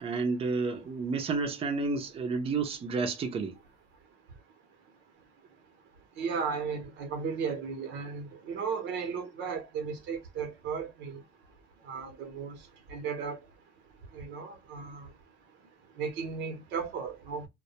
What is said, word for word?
and uh, misunderstandings reduce drastically. Yeah, I mean, I completely agree. And you know, when I look back, the mistakes that hurt me uh, the most ended up, you know, uh, making me tougher. You know,